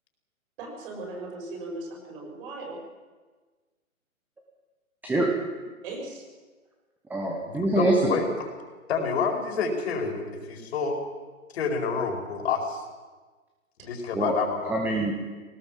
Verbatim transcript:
That's someone I haven't seen on this app in a while. Kieran? Ace. Oh, who's else? Wait, Dammy, why would you say Kieran if you saw Kieran in a room with us? This well, I mean,